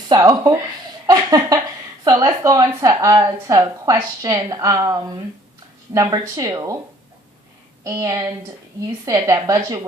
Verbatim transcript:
So, so let's go on to, uh, to question um, number two. And you said that budget